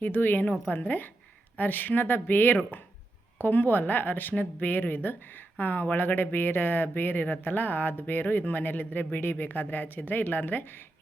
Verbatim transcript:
ಇದು ಏನಪ್ಪ ಅಂದರೆ ಅರಿಶಿಣದ ಬೇರು, ಕೊಂಬು ಅಲ್ಲ, ಅರಿಶಿಣದ ಬೇರು. ಇದು ಒಳಗಡೆ ಬೇರೆ ಬೇರು ಇರುತ್ತಲ್ಲ ಅದು ಬೇರು. ಇದು ಮನೇಲಿದ್ದರೆ ಬಿಡಿ ಬೇಕಾದರೆ ಹಚ್ಚಿದ್ರೆ, ಇಲ್ಲಾಂದರೆ